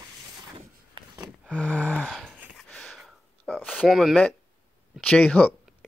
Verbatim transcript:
Uh, uh, former Met Jay Hook